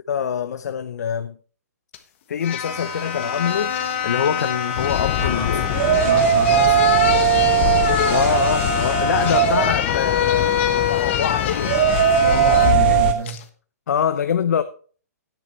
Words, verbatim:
كده مثلًا في مسلسل كده كان عامله اللي هو كان هو أب ال آه، آه، آه، لأ ده بتاع ال موضوع عائلي. موضوع عائلي للأسف. آه، ده جامد ب